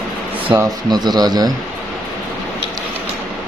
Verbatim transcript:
साफ नज़र आ जाए।